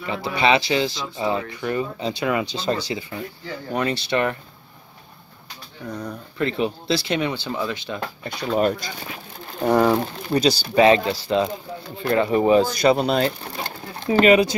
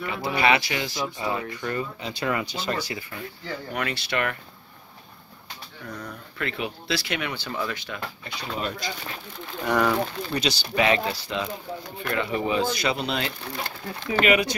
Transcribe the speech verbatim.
Got the patches, uh, crew, and turn around just so I can see the front. Morning Star. Uh, pretty cool. This came in with some other stuff, extra large. Um, we just bagged this stuff and figured out who it was. Shovel Knight. Got a